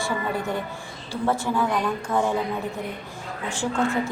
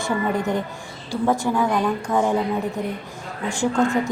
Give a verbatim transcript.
ಮಾಡಿದ್ದಾರೆ. ತುಂಬ ಚೆನ್ನಾಗಿ ಅಲಂಕಾರ ಎಲ್ಲ ಮಾಡಿದ್ದಾರೆ. ಅಶೋಕ